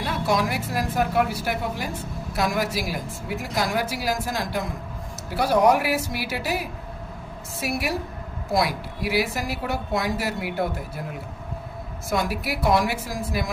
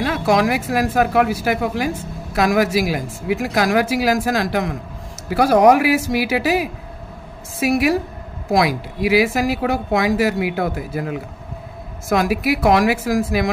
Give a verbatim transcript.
ना convex lens are called which type of lens converging lens వీటిని converging lens అని అంటాం మనం because all race meet at a single point ఈ race అన్నీ కూడా ఒక పాయింట్ దగ్గర మీట్ అవుతాయి జనరల్గా సో అందుకే కాన్వెక్స్ లెన్స్